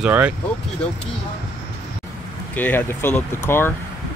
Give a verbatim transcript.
All right. Okie dokie. Okay, had to fill up the car.